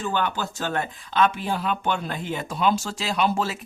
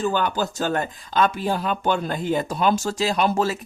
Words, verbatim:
वापस चला है, आप यहाँ पर नहीं है। तो हम सोचे, हम बोले कि